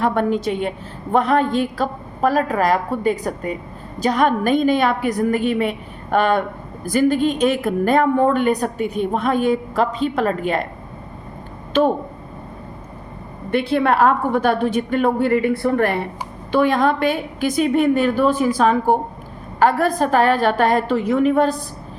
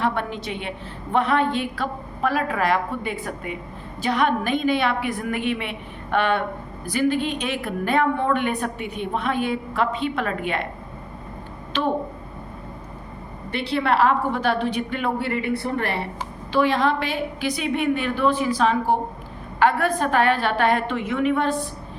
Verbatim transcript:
बननी चाहिए वहाँ ये कप पलट रहा है, आप खुद देख सकते हैं। जहाँ नई नई आपकी ज़िंदगी में ज़िंदगी एक नया मोड़ ले सकती थी, वहाँ ये कप ही पलट गया है। तो देखिए, मैं आपको बता दूं, जितने लोग भी रीडिंग सुन रहे हैं, तो यहाँ पे किसी भी निर्दोष इंसान को अगर सताया जाता है तो यूनिवर्स